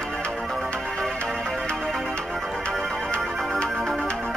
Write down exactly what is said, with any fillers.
(no speech)